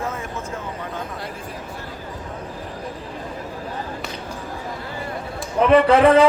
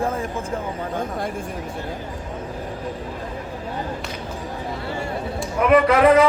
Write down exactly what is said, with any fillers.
బాబు కర్రగా